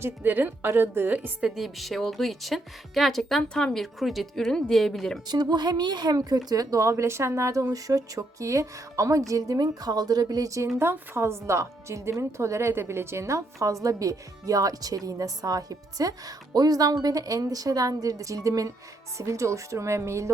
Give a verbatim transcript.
ciltlerin aradığı, istediği bir şey olduğu için gerçekten tam bir kuru cilt ürünü diyebilirim. Şimdi bu hem iyi hem kötü. Doğal bileşenlerden oluşuyor. Çok iyi. Ama cildimin kaldırabileceğinden fazla, cildimin tolere edebileceğinden fazla bir yağ içeriğine sahipti. O yüzden bu beni endişelendirdi. Cildimin sivilce oluşturmaya meyilli